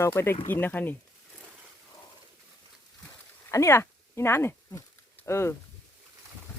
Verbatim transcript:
เราก็ได้กินนะคะนี่อันนี้ล่ะนี่น้ำเนี่ยเออ